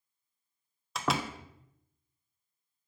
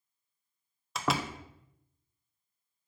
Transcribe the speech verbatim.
(no speech)